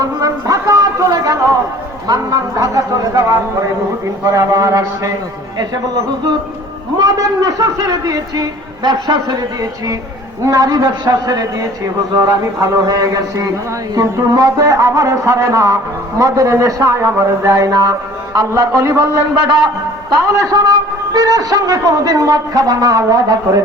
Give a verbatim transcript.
মান্নান ঢাকা চলে গেল। মান্নান ঢাকা চলে যাওয়ার পরে দুদিন পরে আবার আসছে, এসে বলল হুজুর মদের নেশা ছেড়ে দিয়েছি, ব্যবসা ছেড়ে দিয়েছি, নারী ব্যবসা ছেড়ে দিয়েছি হুজুর, আমি ভালো হয়ে গেছি, কিন্তু মদে আমার ছাড়ে না, মদের নেশায় আমার যায় না। আল্লাহর ওলি বললেন বেটা তাহলে শোনো, দিনের সঙ্গে কোনদিন মদ খাবা না, ওয়াদা করে